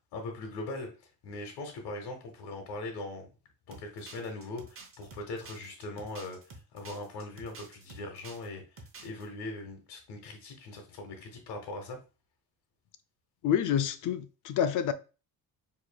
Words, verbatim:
un peu plus global. Mais je pense que par exemple, on pourrait en parler dans, dans quelques semaines à nouveau pour peut-être justement euh, avoir un point de vue un peu plus divergent et évoluer une certaine critique, une certaine forme de critique par rapport à ça. Oui, je suis tout, tout à fait d'accord.